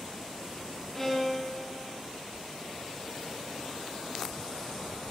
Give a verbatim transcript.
(no speech)